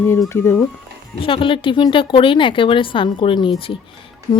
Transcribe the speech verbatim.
রুটি দেবো। সকালের টিফিনটা করেই না একেবারে স্নান করে নিয়েছি,